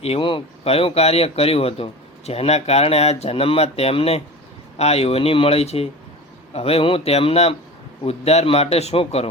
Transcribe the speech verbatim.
એવું કયું કાર્ય કર્યું હતું જેના કારણે આ જન્મમાં તેમને આ યોનિ મળી છે? હવે હું તેમના ઉદ્ધાર માટે શું કરું?